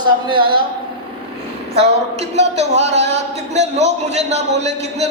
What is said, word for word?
सामने आया और कितना त्यौहार आया, कितने लोग मुझे ना बोले, कितने